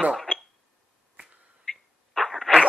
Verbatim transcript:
No.